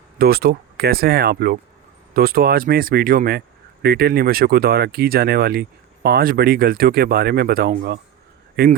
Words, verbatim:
दोस्तों कैसे हैं आप लोग। दोस्तों आज मैं इस वीडियो में रिटेल निवेशकों द्वारा की जाने वाली पाँच बड़ी गलतियों के बारे में बताऊंगा। इन